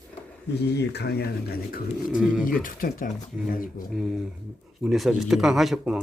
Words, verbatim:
이게 강의하는 거 아니야. 그 음. 이거 초창장 해가지고 음. 음. 문에서 아주 뜻강하셨구만.